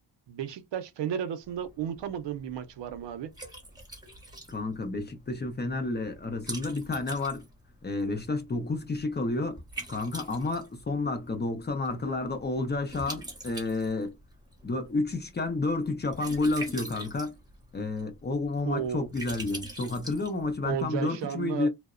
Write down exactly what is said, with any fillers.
Beşiktaş Fener arasında unutamadığım bir maç var mı abi? Kanka Beşiktaş'ın Fener'le arasında bir tane var. Ee, Beşiktaş dokuz kişi kalıyor kanka ama son dakika doksan artılarda Olcay Şahan ee, üç üç iken dört üç yapan golü atıyor kanka. Ee, o, o maç O çok güzeldi. Çok hatırlıyor musun o maçı? Ben tam Olcay dört üç Şan'la müydü?